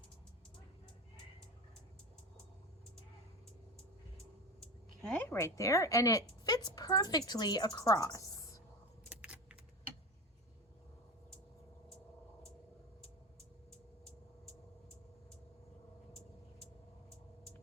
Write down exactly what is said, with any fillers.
Okay, right there, and it fits perfectly across.